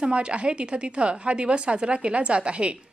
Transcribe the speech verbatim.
समाज आहे तिथं तिथं हा दिवस साजरा केला जात आहे.